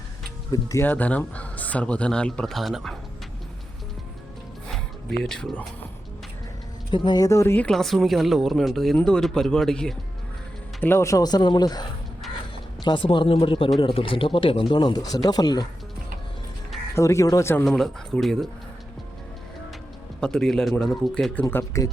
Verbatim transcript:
വിദ്യാധനം സർവധനാൽ പ്രധാനം. ബ്യൂട്ടിഫുൾ. പിന്നെ ഏതോ ഒരു ഈ ക്ലാസ് റൂമിക്ക് നല്ല ഓർമ്മയുണ്ട്. എന്തോ ഒരു പരിപാടിക്ക് എല്ലാ വർഷവും അവസാനം നമ്മൾ ക്ലാസ് മാറുന്ന മുമ്പ് ഒരു പരിപാടി നടത്തുള്ളൂ. സെൻറ്റ് ഓഫ് പാർട്ടിയാണ്, എന്തുവാണോ എന്തോ, സെൻറ്റ് ഓഫ് അല്ലല്ലോ, അതൊരിക്കലും ഇവിടെ വെച്ചാണ് നമ്മൾ കൂടിയത്. പത്തിരി എല്ലാവരും കൂടെ അന്ന് പൂ കേക്കും കപ്പ് കേക്ക്